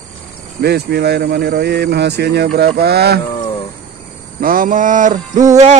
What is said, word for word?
Bismillahirrahmanirrahim. Hasilnya berapa? Ayo. Nomor dua.